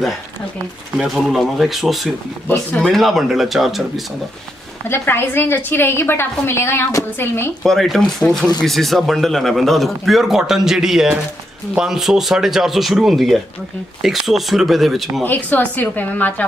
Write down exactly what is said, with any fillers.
okay मैं ਤੁਹਾਨੂੰ ਲਾਵਾਂਗਾ एक सौ अस्सी रुपए बस मिलना बंडल है चार चार पीसों का मतलब प्राइस रेंज अच्छी रहेगी बट आपको मिलेगा यहाँ होलसेल में पर आइटम फोर फोर पीसेस का बंडल लेना पैंदा देखो प्योर कॉटन जेडी है पाँच सौ साढ़े चार सौ शुरू होंदी है एक सौ अस्सी रुपए दे विच एक सौ अस्सी रुपए में मात्र